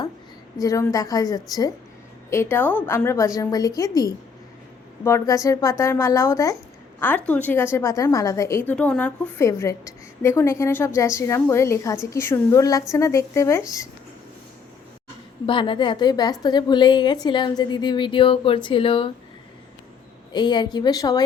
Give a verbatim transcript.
যেরকম দেখা যাচ্ছে এটাও আমরা বজরংবলীকে দিই। বট গাছের পাতার মালাও দেয় আর তুলসী গাছের পাতার মালা দেয়, এই দুটো ওনার খুব ফেভারেট। দেখুন এখানে সব জয় শ্রীরাম বলে লেখা আছে, কি সুন্দর লাগছে না দেখতে বেশ। বানাতে এতই ব্যস্ত যে ভুলেই গেছিলাম যে দিদি ভিডিও করছিল, এই আর কি। বেশ সবাই